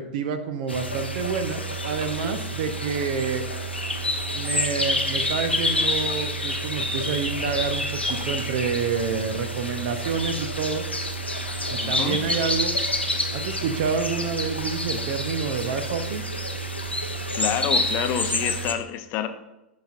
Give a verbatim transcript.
perspectiva como bastante buena, además de que me, me estaba diciendo, justo me puse a indagar un poquito entre recomendaciones y todo. Y también hay algo, ¿has escuchado alguna vez Luis, el término de bar hopping? Claro, claro, sí, estar, estar